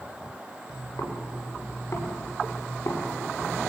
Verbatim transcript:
(no speech)